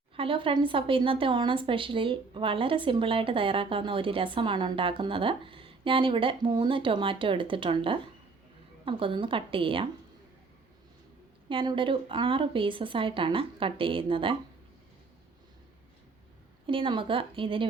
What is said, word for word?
Hello friends, അപ്പോൾ ഇന്നത്തെ ഓണം സ്പെഷ്യലിൽ വളരെ സിമ്പിളായിട്ട് തയ്യാറാക്കാവുന്ന ഒരു രസമാണ് ഉണ്ടാക്കുന്നത്. ഞാനിവിടെ മൂന്ന് ടൊമാറ്റോ എടുത്തിട്ടുണ്ട്. നമുക്കൊന്ന് കട്ട് ചെയ്യാം. ഞാനിവിടെ ഒരു ആറ് പീസസ് ആയിട്ടാണ് കട്ട് ചെയ്യുന്നത്. ഇനി നമുക്ക് ഇതിന്